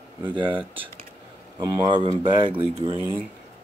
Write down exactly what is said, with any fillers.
We got a Marvin Bagley green.